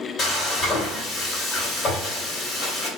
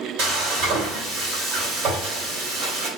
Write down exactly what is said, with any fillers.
(no speech)